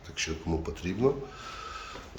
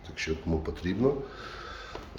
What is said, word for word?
Так що, кому потрібно,